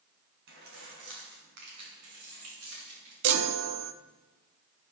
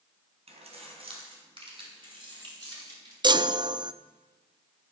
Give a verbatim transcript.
(no speech)